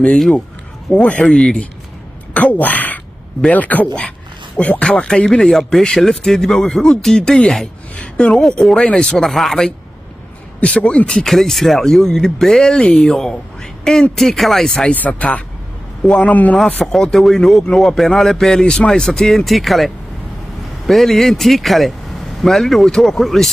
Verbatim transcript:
meeyo wuxuu yiri kawax beel kawax wuxuu kala qaybinayaa beesha lafteediba wuxuu u diidan yahay inuu u qoreynayso wada raacday isagoo intii kale israaciyo yiri beeliyo intii kale isaysata waana munaafiqo daweyno ogno waa beenaale beeli isma haysatay intii kale beeli intii kale maalin way tawa ku